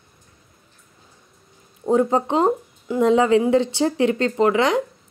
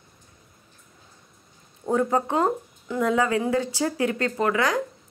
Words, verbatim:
ஒரு பக்கம் நல்லா வெந்துருச்சு, திருப்பி போடுறேன்.